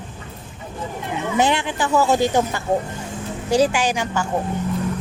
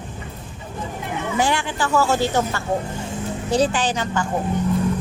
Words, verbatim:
May nakita ko ako dito ang pako. Pili tayo ng pako.